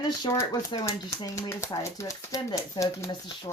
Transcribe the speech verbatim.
The short was so interesting, we decided to extend it. So if you missed a short,